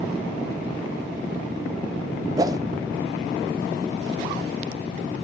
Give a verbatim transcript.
(no speech)